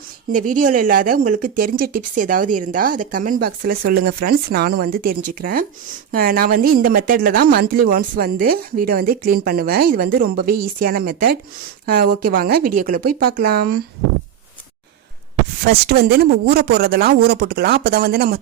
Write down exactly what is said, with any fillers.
இந்த வீடியோவில் இல்லாத உங்களுக்கு தெரிஞ்ச டிப்ஸ் ஏதாவது இருந்தால் அதை கமெண்ட் பாக்ஸில் சொல்லுங்கள் ஃப்ரெண்ட்ஸ், நானும் வந்து தெரிஞ்சுக்கிறேன். நான் வந்து இந்த மெத்தடில் தான் மந்த்லி ஒன்ஸ் வந்து வீடை வந்து க்ளீன் பண்ணுவேன். இது வந்து ரொம்பவே ஈஸியான மெத்தட். ஓகே, வாங்க வீடியோக்குள்ளே போய் பார்க்கலாம். ஃபஸ்ட்டு வந்து நம்ம ஊற போடுறதெல்லாம் ஊற போட்டுக்கலாம். அப்போ தான் வந்து நம்ம